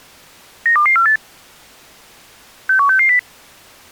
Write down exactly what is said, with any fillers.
(no speech)